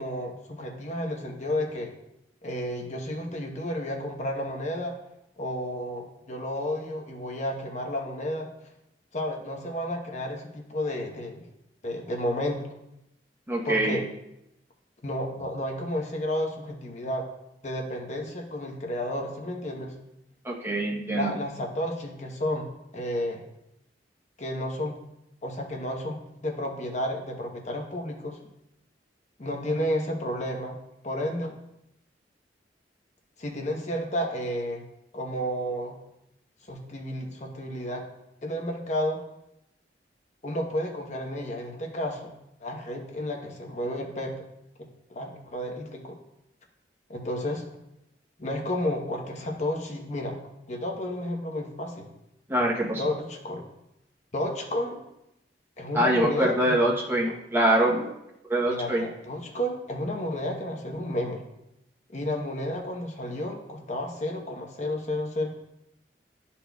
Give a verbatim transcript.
como subjetivas en el sentido de que eh, yo sigo a este youtuber y voy a comprar la moneda, o yo lo odio y voy a quemar la moneda, ¿sabes? No se van a crear ese tipo de, de, de, de momentos. Ok. Porque no, no, no hay como ese grado de subjetividad, de dependencia con el creador, ¿sí me entiendes? Ok, La- entiendo. Las satoshis que son, eh, que no son, o sea, que no son de propiedad, de propietarios públicos, no tienen ese problema. Por ende, si tienen cierta eh, como sostibil- sostenibilidad en el mercado, uno puede confiar en ella. En este caso, la red en la que se mueve el Pepe, que es la misma del Itico. Entonces, no es como cualquier Satoshi. Mira, yo te voy a poner un ejemplo muy fácil. A ver qué pasó. Dogecoin. Dogecoin es Ah, una yo me moneda acuerdo de que, Dogecoin, claro, me acuerdo de mira, Dogecoin. mira, Dogecoin es una moneda que nació en un meme. Y la moneda cuando salió costaba cero coma cero cero cero.